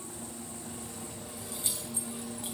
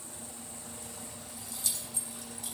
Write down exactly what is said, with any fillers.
(no speech)